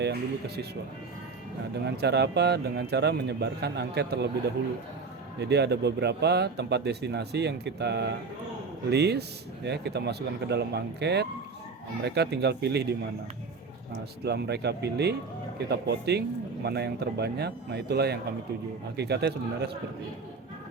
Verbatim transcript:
yang dulu ke siswa. Nah, dengan cara apa? Dengan cara menyebarkan angket terlebih dahulu. Jadi ada beberapa tempat destinasi yang kita list, ya, kita masukkan ke dalam angket. Mereka tinggal pilih di mana. Nah, setelah mereka pilih, kita voting mana yang terbanyak. Nah, itulah yang kami tuju. Hakikatnya sebenarnya seperti itu.